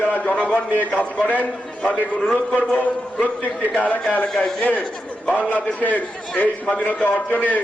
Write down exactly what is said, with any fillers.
যারা জনগণ নিয়ে কাজ করেন তাদেরকে অনুরোধ করব প্রত্যেকটি এলাকা এলাকায় গিয়ে বাংলাদেশের এই স্বাধীনতা অর্জনে